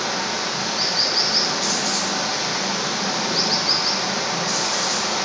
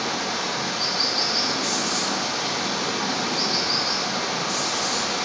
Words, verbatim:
(no speech)